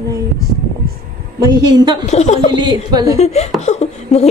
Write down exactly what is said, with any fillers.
Ayos. Mahihina. Maliliit pala.